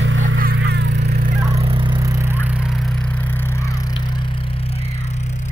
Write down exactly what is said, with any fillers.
(no speech)